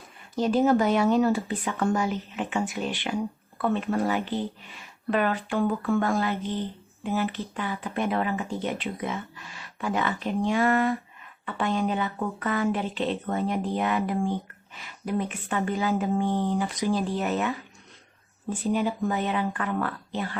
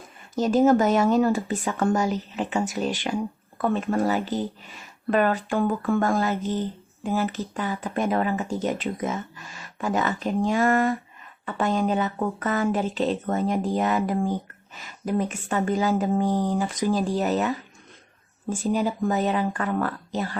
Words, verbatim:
Ya dia ngebayangin untuk bisa kembali reconciliation, komitmen lagi, bertumbuh kembang lagi dengan kita, tapi ada orang ketiga juga. Pada akhirnya apa yang dia lakukan dari keegoannya dia demi demi kestabilan, demi nafsunya dia ya. Di sini ada pembayaran karma yang